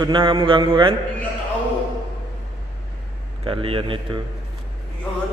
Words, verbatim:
Pernah kamu ganggu kan? Iya tahu. Kalian itu.